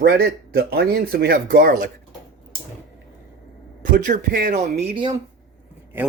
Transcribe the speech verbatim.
Spread it, the onions, and we have garlic. Put your pan on medium, and